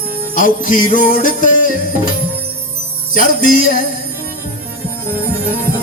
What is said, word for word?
ਔਖੀ ਰੋਡ ਤੇ ਚੜਦੀ ਐ